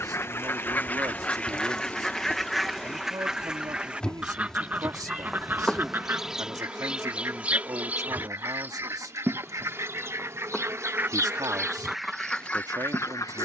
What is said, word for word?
Another green word to the wind. And hard come like a greeting to crossbones, and as a cleansing wind to old charnel houses, whose house, betrayeth unto